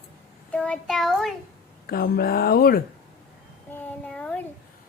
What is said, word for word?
तोता उड़, कामळा उड़, मैना उड़,